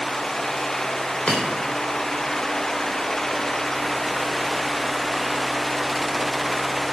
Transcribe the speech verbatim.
(no speech)